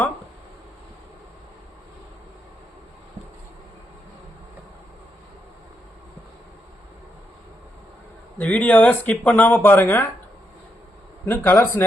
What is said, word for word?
இந்த வீடியோவை ஸ்கிப் பண்ணாம பாருங்க. இன்னும் கலர்ஸ்